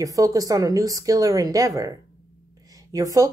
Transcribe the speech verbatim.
You're focused on a new skill or endeavor. You're focused